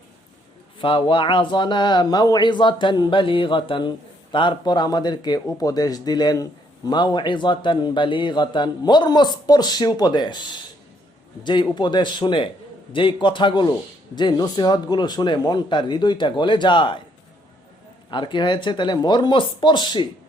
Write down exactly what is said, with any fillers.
ফাওয়াআযানা মাউইযাতান বালিগাতান, তারপর আমাদেরকে উপদেশ দিলেন, মাউইযাতান বালিগাতান, মর্মস্পর্শী উপদেশ। যেই উপদেশ শুনে, যেই কথাগুলো, যেই নসিহতগুলো শুনে মনটা, হৃদয়টা গলে যায়। আর কি হয়েছে তাহলে? মর্মস্পর্শী।